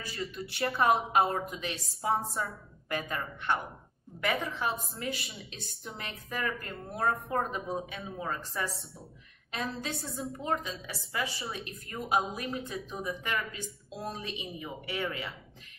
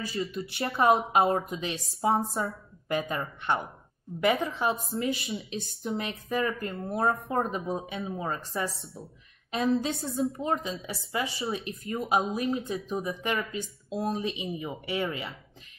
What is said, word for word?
you to check out our today's sponsor, BetterHelp. BetterHelp's mission is to make therapy more affordable and more accessible. And this is important, especially if you are limited to the therapist only in your area.